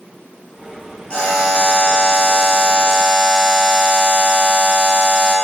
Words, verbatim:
(no speech)